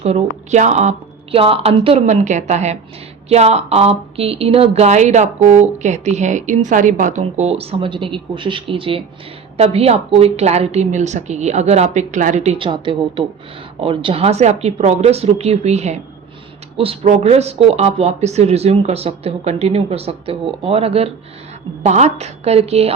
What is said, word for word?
करो, क्या आप क्या अंतर्मन कहता है, क्या आपकी इनर गाइड आपको कहती है, इन सारी बातों को समझने की कोशिश कीजिए, तभी आपको एक क्लैरिटी मिल सकेगी अगर आप एक क्लैरिटी चाहते हो तो। और जहाँ से आपकी प्रोग्रेस रुकी हुई है उस प्रोग्रेस को आप वापस से रिज्यूम कर सकते हो, कंटिन्यू कर सकते हो। और अगर बात करके